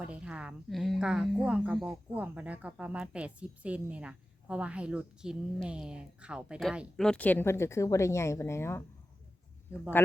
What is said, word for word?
ได้ถามก็กว้างก็บ่กว้างปานใดก็ประมาณแปดสิบเซนนี่น่ะเพราะว่าให้รถเข็นแม่เข้าไปได้รถเข็นเพิ่นก็คือบ่ได้ใหญ่ปานใดเนาะ